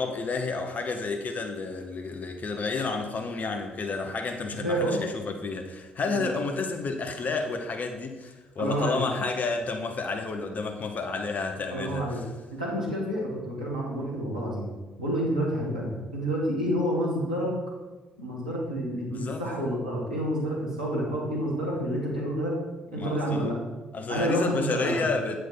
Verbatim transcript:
الهي او حاجه زي كده كده بعيدا عن القانون يعني وكده، لو حاجه انت مش محدش هيشوفك فيها، هل هتبقى ملتزم بالاخلاق والحاجات دي ولا طالما حاجه انت موافق عليها واللي قدامك موافق عليها هتعملها؟ انت عارف المشكله فين؟ كنت بتكلم معاه في الموضوع والله العظيم، بقول له انت دلوقتي حبيبك، انت دلوقتي ايه هو مصدرك مصدرك للصح والغلط؟ ايه هو مصدرك للصواب والعقاب؟ ايه مصدرك للي انت بتعمله ده؟ انت بتعمله. اصل الغريزه البشريه